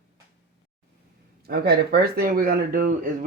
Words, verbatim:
Okay, the first thing we're going to do is